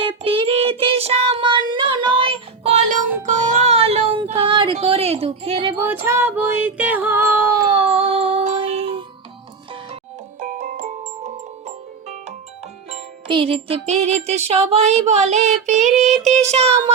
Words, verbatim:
পিরিতি সামান্য নয়, কলঙ্ক অলঙ্কার করে দুঃখের বোঝা বইতে হয়। পিরিতি পিরিতি সবাই বলে, পিরিতি সামান্য